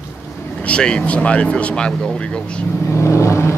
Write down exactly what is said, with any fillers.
can save somebody, fill somebody with the Holy Ghost.